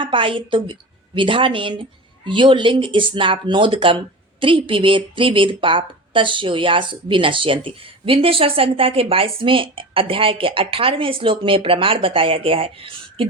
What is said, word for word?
पायित्व विधानेन यो लिंग स्नापनोदकम त्रिपिवेद त्रिविध पाप तस्यो यासु विनश्यन्ति। विंध्येश्वर संहिता के बाईसवें अध्याय के अठारहवें श्लोक में प्रमाण बताया गया है कि